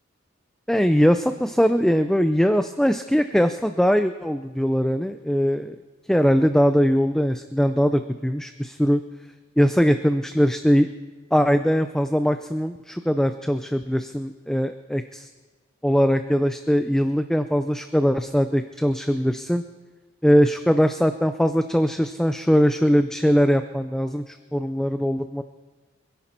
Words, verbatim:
E, yasa tasarı yani böyle ya aslında eskiye kıyasla daha iyi oldu diyorlar hani. E, ki herhalde daha da iyi oldu. Yani eskiden daha da kötüymüş. Bir sürü yasa getirmişler işte ayda en fazla maksimum şu kadar çalışabilirsin e, X olarak ya da işte yıllık en fazla şu kadar saat ek çalışabilirsin. E, şu kadar saatten fazla çalışırsan şöyle şöyle bir şeyler yapman lazım. Şu formları doldurman